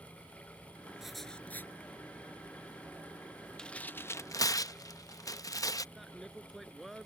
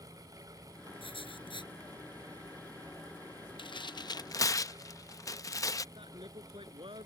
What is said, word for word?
Nickel plate was